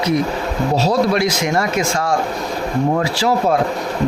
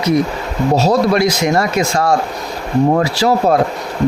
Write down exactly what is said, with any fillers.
की बहुत बड़ी सेना के साथ मोर्चों पर